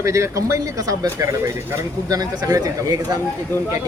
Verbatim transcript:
पाहिजे का कंबाईनली कसा अभ्यास करायला पाहिजे? कारण खूप जणांच्या सगळ्याच एक्झामची दोन कॅटेगरी